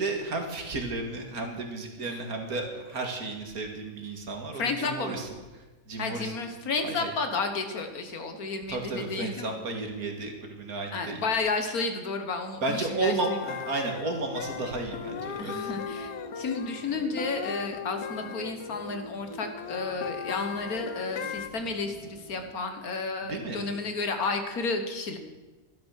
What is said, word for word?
hem fikirlerini hem de müziklerini hem de her şeyini sevdiğim bir insan var. Frank Zappa mı? Jim ha, Jim Frank Zappa daha geç şey oldu. yirmi yedi tabii tabii Frank Zappa yirmi yedi kulübüne ait. Yani bayağı yaşlıydı, doğru, ben onu bence olmam, aynen olmaması daha iyi bence. Şimdi düşününce aslında bu insanların ortak yanları sistem eleştirisi yapan, dönemine göre aykırı kişiler.